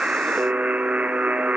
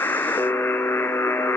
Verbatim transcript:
(no speech)